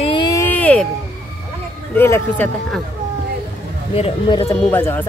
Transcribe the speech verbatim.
ए ल खिचा त मेरो मेरो चाहिँ मोबाइल झर्छ